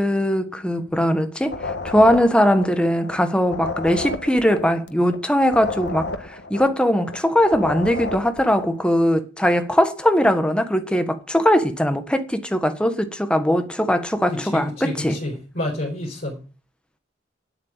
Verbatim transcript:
그, 그 뭐라 그러지? 좋아하는 사람들은 가서 막 레시피를 막 요청해가지고 막 이것저것 막 추가해서 만들기도 하더라고. 그 자기가 커스텀이라 그러나? 그렇게 막 추가할 수 있잖아. 뭐 패티 추가, 소스 추가, 뭐 추가, 추가, 그치, 추가. 그치, 그치? 그치. 맞아, 있어.